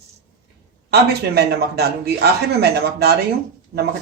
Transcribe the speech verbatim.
अब इसमें मैं नमक डालूंगी, आखिर में मैं नमक डाल रही हूँ। नमक